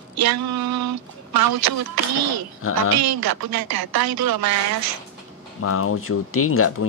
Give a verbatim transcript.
yang mau cuti, uh-uh. tapi nggak punya data itu loh Mas. Mau cuti nggak punya